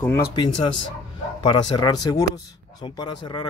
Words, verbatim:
con unas pinzas para cerrar seguros. Son para cerrar